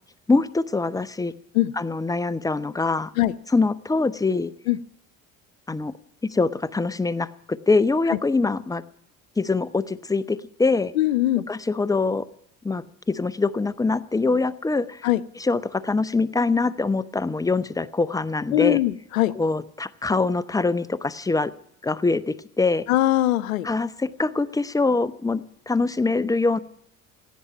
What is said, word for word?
もう一つ私、うん。あの、悩んじゃうのが、はい。その当時、うん。あの、衣装とか楽しめなくて、ようやはい。く今、ま、傷も落ち着いてきて、うんうん。昔ほど、ま、傷もひどくなくなって、ようやくはい。衣装とか楽しみたいなって思ったらもうよんじゅうだいこう半なんで、うん、はい。こう、た顔のたるみとかシワが増えてきて、ああ、はい。ああ、せっかく化粧も楽しめるよ